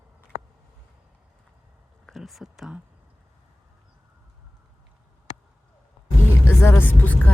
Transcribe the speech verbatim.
Красота. І зараз спускаємо.